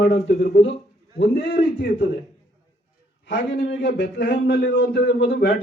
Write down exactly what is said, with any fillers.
ಮಾಡುವಂಥದ್ದಿರ್ಬೋದು ಒಂದೇ ರೀತಿ ಇರ್ತದೆ. ಹಾಗೆ ನಿಮಗೆ ಬೆತ್ಲೆಹೇಮ್ನಲ್ಲಿರುವಂಥದ್ದು ಇರ್ಬೋದು,